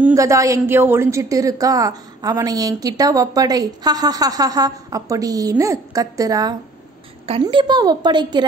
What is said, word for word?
இங்கதான் எங்கேயோ ஒளிஞ்சிட்டு இருக்கான், அவனை என்கிட்ட ஒப்படை ஹஹஹஹா அப்படின்னு கத்துறா. கண்டிப்பா ஒப்படைக்கிற